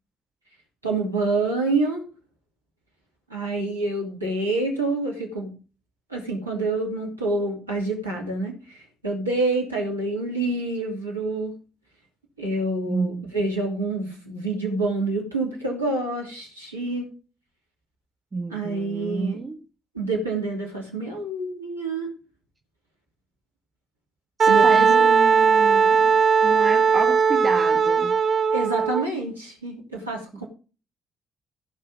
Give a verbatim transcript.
Tomo banho, aí eu deito, eu fico assim, quando eu não tô agitada, né? Eu deito, aí eu leio um livro, eu Hum, vejo algum vídeo bom no YouTube que eu goste, aí, uhum. dependendo, eu faço minha unha. Você faz um, um a- autocuidado. Exatamente, eu faço com